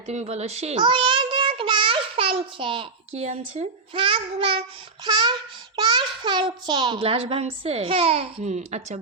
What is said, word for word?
তুমি বলো সেই কি আনছে? গ্লাস ভাঙছে। হুম, আচ্ছা।